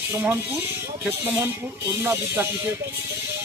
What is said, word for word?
ক্ষেত্রমোহনপুর ক্ষেত্রমোহনপুর Aruna বিদ্যাপীঠের